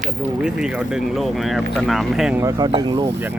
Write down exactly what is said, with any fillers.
จะดูวิธีเขาดึงลูกนะครับสนามแห้งว่าเขาดึงลูกยังไง